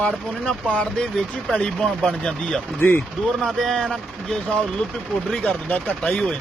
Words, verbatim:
ਪਾੜ ਪਾਉਣੇ ਨਾ ਪਾੜ ਦੇ ਵਿੱਚ ਹੀ ਪੈਲੀ ਬਣ ਜਾਂਦੀ ਆ ਜੀ। ਦੂਰ ਨਾ ਤੇ ਐ ਨਾ ਜੇ ਹਿਸਾਬ ਲੁੱਟ ਪਾਊਡਰ ਹੀ ਕਰ ਦਿੰਦਾ, ਘੱਟਾ ਹੀ ਹੋ ਜਾਂਦਾ।